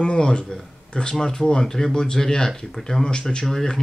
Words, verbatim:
мозга, как смартфон, требует зарядки, потому что человек не